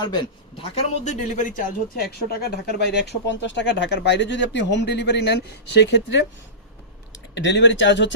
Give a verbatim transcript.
পারবেন। ঢাকার মধ্যে ডেলিভারি চার্জ হচ্ছে একশো টাকা, ঢাকার বাইরে একশো পঞ্চাশ টাকা। ঢাকার বাইরে যদি আপনি হোম ডেলিভারি নেন সেক্ষেত্রে ডেলিভারি চার্জ হচ্ছে